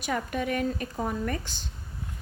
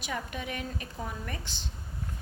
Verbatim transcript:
chapter in economics.